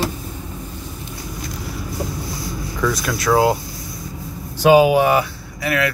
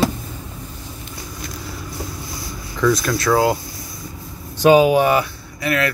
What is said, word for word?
Cruise control. So uh, anyway,